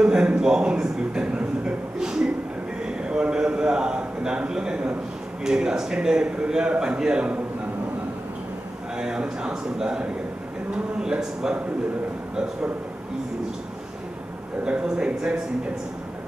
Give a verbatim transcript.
బాగుంది స్క్రిప్ట్ అన్నాడు. అది ఏమంటారు దాంట్లో నేను మీ దగ్గర అసిస్టెంట్ డైరెక్టర్గా పనిచేయాలనుకుంటున్నాను, ఏమైనా ఛాన్స్ ఉందా అని అడిగాను. అంటే లెట్స్ వర్క్ టుగెదర్ అన్న. That's what he used. That was the exact sentence.